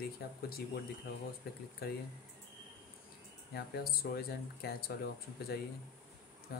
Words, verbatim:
देखिए आपको जीबोर्ड दिख रहा होगा, उस पर क्लिक करिए। यहाँ पे आप स्टोरेज एंड कैच वाले ऑप्शन पे जाइए।